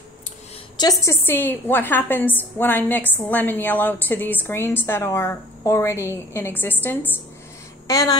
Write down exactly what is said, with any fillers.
just to see what happens when I mix lemon yellow to these greens that are already in existence. And I